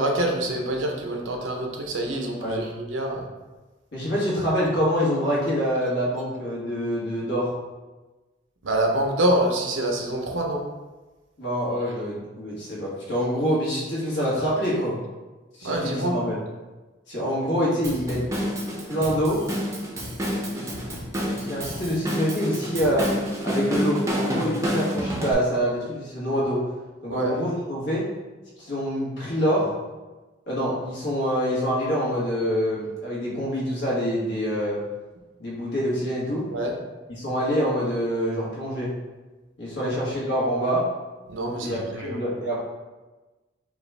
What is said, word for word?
Braquage, mais ça veut pas dire qu'ils veulent tenter un autre truc, ça y est, ils ont plusieurs ouais. milliards. Mais je sais pas si tu te rappelles comment ils ont braqué la, la banque de, de, d'or. Bah la banque d'or, si c'est la saison trois, non? Non, ouais, je, je sais pas. Parce qu'en gros, peut-être que ça va te rappeler, quoi. Ouais, c'est ça, en fait. En gros, ils mettent plein d'eau. Il y a un système de sécurité aussi euh, avec de l'eau. En gros, il faut faire ça, ça, des trucs qui se noient d'eau. Donc en gros, ce qu'ils ont fait, c'est qu'ils ont pris l'or. Euh, non, ils sont, euh, ils sont arrivés en mode euh, avec des combis, tout ça, des, des, euh, des bouteilles d'oxygène et tout. Ouais. Ils sont allés en mode euh, genre plongée. Ils sont allés chercher de l'or en bas. Non, mais c'est après.